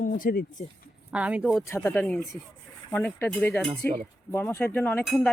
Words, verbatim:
মুছে দিচ্ছে আর আমি তো ওর ছাতাটা নিয়েছি, অনেকটা দূরে যাচ্ছি, বর্মশাইয়ের জন্য অনেকক্ষণ